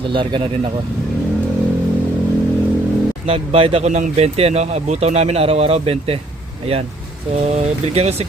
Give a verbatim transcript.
Lalarga na rin ako. Nagbayad ako ng twenty, ano, abutaw namin araw-araw twenty. Ayan. So, bigyan ko si